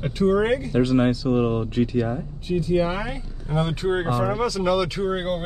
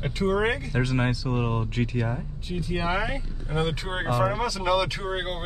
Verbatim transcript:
A Touareg. There's a nice little G T I. G T I. Another Touareg in um, front of us. Another Touareg over